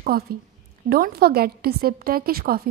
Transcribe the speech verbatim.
coffee. Don't forget to sip Turkish coffee